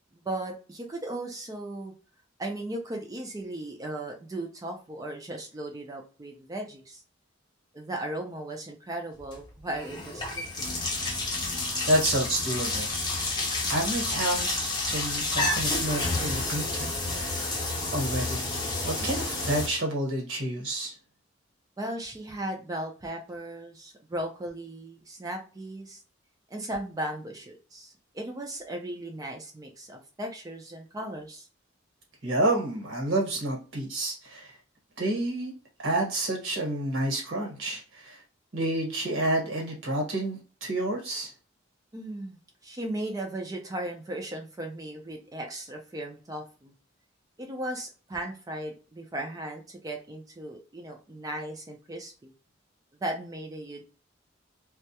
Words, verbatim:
But you could also, I mean, you could easily uh, do tofu or just load it up with veggies. The aroma was incredible while it was cooking. That sounds doable. Average house can definitely not really good already. What kind of vegetable did you use? Well, she had bell peppers, broccoli, snap peas, and some bamboo shoots. It was a really nice mix of textures and colors. Yum! I love snap peas. They add such a nice crunch. Did she add any protein to yours? Mm. She made a vegetarian version for me with extra firm tofu. It was pan fried beforehand to get into, you know, nice and crispy. That made a huge,